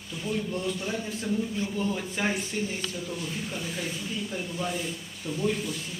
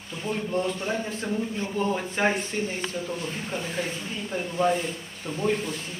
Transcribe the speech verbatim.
Тобою благословення всемогутнього Бога Отця і Сина, і Святого Духа, нехай зійде і перебуває тобою по всі